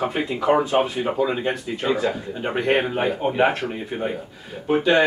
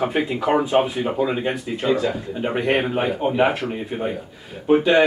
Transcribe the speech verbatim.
conflicting currents, obviously they're pulling against each other, exactly. and they're behaving like yeah, unnaturally, yeah, if you like. Yeah, yeah. But uh,